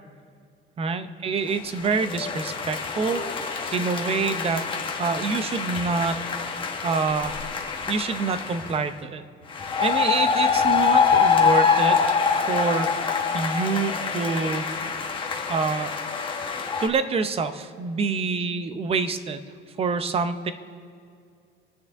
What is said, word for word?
right? I- It's very disrespectful in a way that uh, you should not uh, you should not comply to it. I mean, it, it's not worth it for you to uh, to let yourself be wasted for something